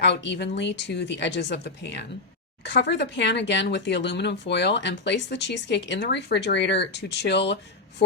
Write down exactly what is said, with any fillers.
out evenly to the edges of the pan. Cover the pan again with the aluminum foil and place the cheesecake in the refrigerator to chill for